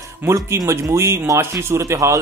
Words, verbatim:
मुल्क की मजमूई माशी सूरत हाल